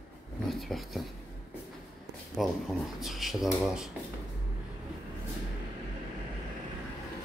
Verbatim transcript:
Mətbəxdən balkona çıxışı da var.